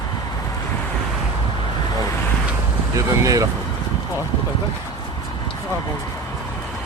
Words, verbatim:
Jeden nie, Rafał. O, tutaj tak? A, bo